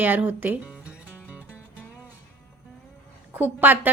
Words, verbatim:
तयार होते. खूप पातळ